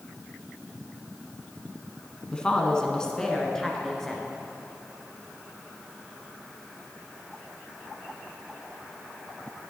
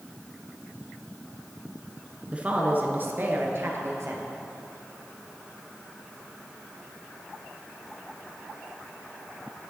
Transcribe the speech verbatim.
The fathers in despair attack the exec.